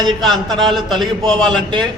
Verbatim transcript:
సామాజిక అంతరాలు తొలగిపోవాలంటే